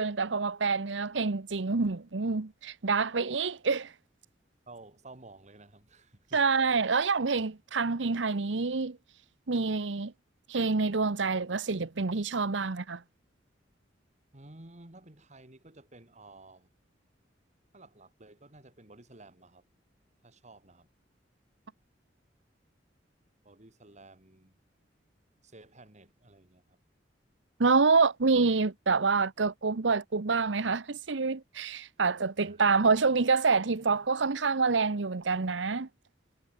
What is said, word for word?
แต่พอมาแปลเนื้อเพลงจริงดาร์กไปอีกเศร้าเศร้าหมองเลยนะครับใช่แล้วอย่างเพลงทางเพลงไทยนี้มีเพลงในดวงใจหรือว่าศิลปินที่ชอบบ้างไหมคะอืมถ้าเป็นไทยนี่ก็จะเป็นเอ่อถ้าหลักๆเลยก็น่าจะเป็นบอดี้สแลมอะครับถ้าชอบนะครับบอดี้สแลมเซฟแพนเน็ตอะไรอย่างเงี้ยครับแล้วมีแบบว่าเกิร์ลกรุ๊ปบอยกรุ๊ปบ้างไหมคะชีวิตอาจจะติดตามเพราะช่วงนี้กระแสทีป๊อปก็ค่อนข้างมาแรงอยู่เหมือนกันนะ